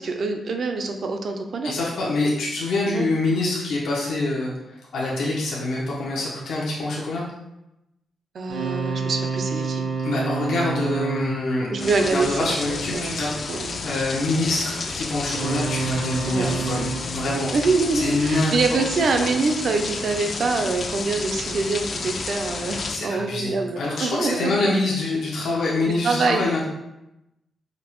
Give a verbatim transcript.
Que eux eux-mêmes, ils sont pas Ils auto-entrepreneurs. savent pas, mais tu te souviens du Non. ministre qui est passé, heu, à la télé, qui savait même pas combien ça coûtait un petit pain au chocolat? Heu, je me souviens plus c'était qui. Bah, regarde, hem, Je regarde jamais tu sur YouTube, tu tapes, heu, ministre petit pain au chocolat, tu vas devenir Ouais. folle, vraiment, c'est Mais il y avait n'importe aussi un quoi. ministre, heu, qui savait pas, heu, combien de CDD on pouvait faire, heu, C'est en abusé. une Alors je crois que c'était même la ministre du du travail, Du ministre du travail. travail même.